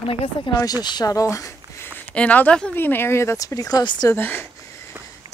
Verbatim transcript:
And I guess I can always just shuttle. And I'll definitely be in an area that's pretty close to the